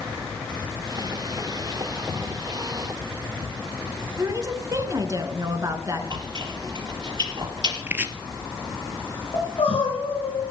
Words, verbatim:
There is a thing I don't know about that.